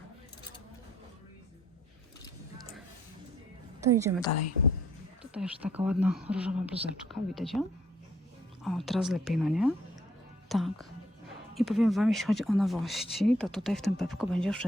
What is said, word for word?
To idziemy dalej. Tutaj już taka ładna różowa bluzeczka, widać ją? O, teraz lepiej, no nie? Tak. I powiem Wam, jeśli chodzi o nowości, to tutaj w tym pepku będzie